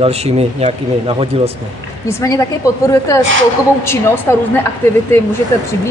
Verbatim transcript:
dalšími nějakými nahodilostmi. Nicméně taky podporujete spolkovou činnost a různé aktivity, můžete přiblížit?